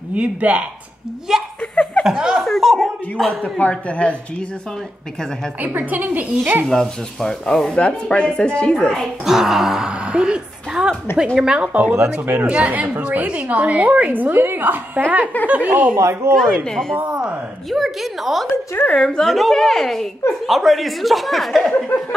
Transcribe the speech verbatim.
You bet. Yes. No. Do you want the part that has Jesus on it? Because it has. Are you pretending to eat it? She loves this part. Oh, that's the part that says Jesus. Ah. Baby, stop putting your mouth all over the camera. Yeah, and breathing on it. Lori, move back. Oh my Lord! Come on. You are getting all the germs on the cake. I'm ready to eat some chocolate cake.